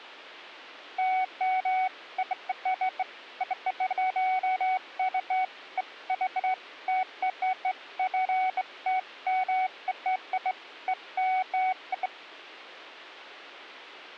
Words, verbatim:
(no speech)